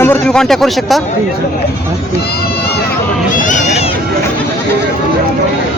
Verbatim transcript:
Number तुम्ही contact करू शकता.